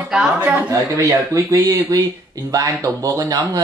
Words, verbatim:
Có chứ. Rồi cái bây giờ quý quý quý invite Tùng vô cái nhóm